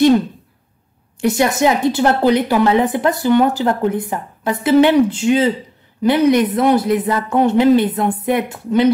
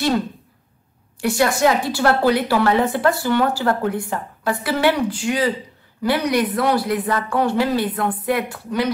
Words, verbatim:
Kim. Et chercher à qui tu vas coller ton malheur. C'est pas sur moi que tu vas coller ça. Parce que même Dieu, même les anges, les archanges, même mes ancêtres, même